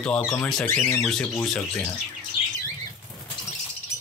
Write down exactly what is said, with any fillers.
तो आप comment section में मुझसे पूछ सकते हैं।